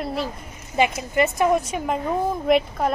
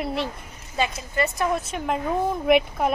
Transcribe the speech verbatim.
নেই। দেখেন ড্রেসটা হচ্ছে মেরুন রেড কালার।